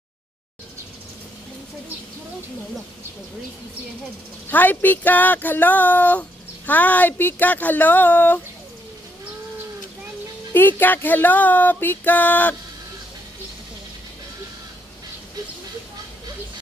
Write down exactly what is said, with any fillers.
Hi, Peacock! Hello! Hi, Peacock! Hello! Peacock! Hello! Peacock!